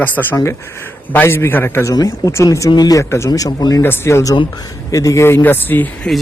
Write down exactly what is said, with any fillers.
রাস্তার সঙ্গে বাইশ বিঘার একটা জমি, উঁচু নিচু মিলিয়ে একটা জমি, সম্পূর্ণ ইন্ডাস্ট্রিয়াল জোন। এদিকে ইন্ডাস্ট্রি, এই